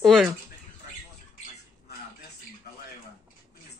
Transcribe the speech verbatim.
Ой.